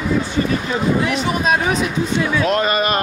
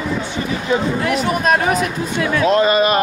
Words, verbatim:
Les journaleux, c'est tous les mêmes. Oh là là.